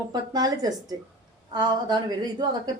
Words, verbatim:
മുപ്പത്തിനാല് ചെസ്റ്റ് അതാണ് വരുന്നത്. ഇതും അതൊക്കെ